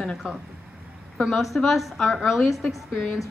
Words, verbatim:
cynical. For most of us, our earliest experience